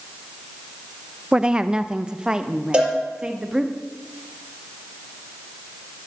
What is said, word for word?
For they have nothing to fight me with, save the brute.